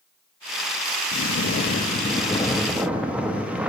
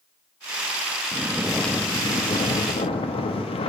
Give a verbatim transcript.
(no speech)